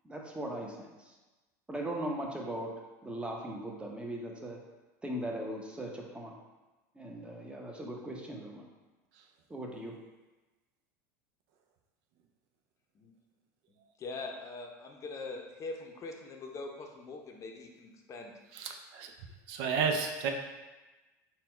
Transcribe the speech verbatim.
That's what I sense. But I don't know much about the laughing Buddha. Maybe that's a thing that I will search upon. And uh, yeah, that's a good question, Roman. Over to you. Yeah, uh, I'm going to hear from Chris and then we'll go across to Morgan. Maybe he can expand. So as